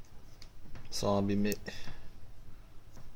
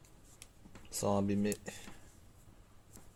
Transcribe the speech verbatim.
Sana bir